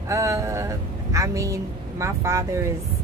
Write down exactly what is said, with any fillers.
Uh, I mean, my father is